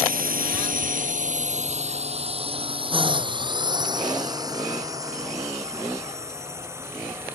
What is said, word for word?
(no speech)